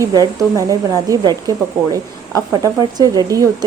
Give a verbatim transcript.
Bread तो मैंने बना दी ब्रेड के पकोड़े। अब फटाफट से रेडी होते